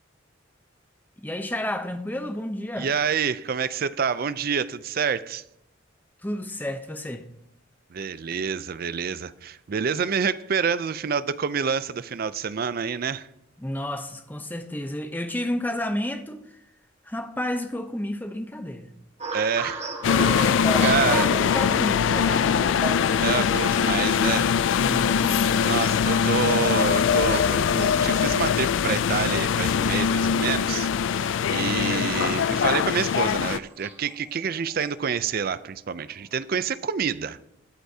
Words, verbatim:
E aí, Xará, tranquilo? Bom E dia. aí, como é que você tá? Bom dia, tudo certo? Tudo certo, e você? Beleza, beleza. Beleza, me recuperando do final da comilança do final de semana aí, né? Nossa, com certeza. Eu, eu tive um casamento, rapaz, o que eu comi foi brincadeira. É, cara, é, mas é. Nossa, eu tô. Eu fiz uma trip pra Itália aí faz um mês, mais ou menos. E, e falei pra minha esposa, né? O que, que, que a gente tá indo conhecer lá, principalmente? A gente tá indo conhecer comida.